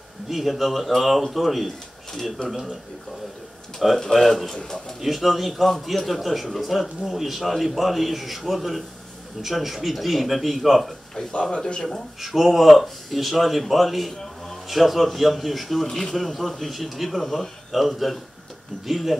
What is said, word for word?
Dihet edhe autori, që e përmendë. Aja të shtë. Ishtë edhe një kam tjetër të shërë. Thetë mu, Isali Bali ishë shkodër në qënë shpi ti me pi i kafe. A i thave atë shë mu? Shkova Isali Bali, që a thot, jam të shkru libër, më thot, dy qitë libër, më thot, edhe dhe dile